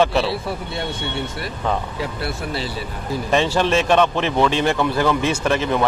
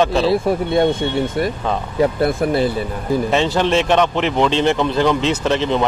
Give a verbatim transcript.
यही सोच लिया उसी दिन से हाँ कि अब टेंशन नहीं लेना। टेंशन लेकर आप पूरी बॉडी में कम से कम बीस तरह की बीमारी